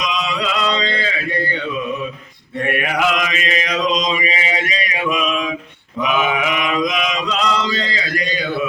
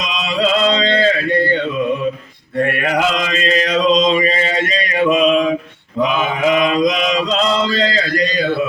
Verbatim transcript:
Jai Jai